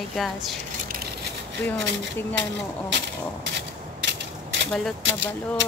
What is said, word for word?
my gosh. Yun, tingnan mo, oh, oh. Balot na balot.